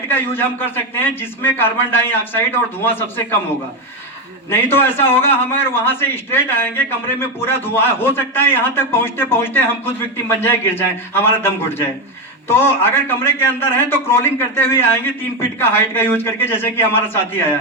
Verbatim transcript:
का यूज हम कर सकते हैं जिसमें कार्बन डाइऑक्साइड और धुआं सबसे कम होगा। नहीं तो ऐसा होगा हम अगर वहां से स्ट्रेट आएंगे कमरे में पूरा धुआं, हो सकता है यहाँ तक पहुंचते पहुंचते हम खुद विक्टिम बन जाए, गिर जाए, हमारा दम घुट जाए। तो अगर कमरे के अंदर है तो क्रॉलिंग करते हुए आएंगे, तीन फीट का हाइट का यूज करके, जैसे कि हमारा साथी आया।